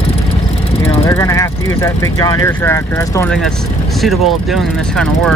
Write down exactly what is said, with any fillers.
you know, they're going to have to use that big John Deere tractor. That's the only thing that's suitable of doing this kind of work.